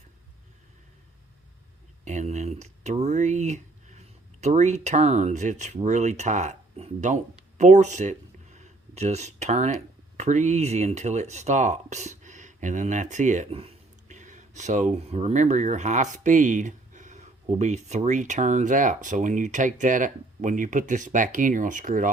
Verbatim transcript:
And then three, three turns, it's really tight. Don't force it, just turn it pretty easy until it stops. And then that's it. So remember, your high speed will be three turns out. So when you take that, when you put this back in, you're going to screw it off.